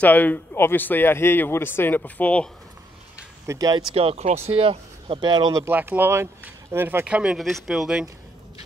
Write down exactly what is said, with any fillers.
So obviously out here you would have seen it before. The gates go across here, about on the black line. And then if I come into this building,